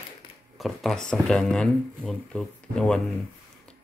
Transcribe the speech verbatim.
kertas cadangan untuk hewan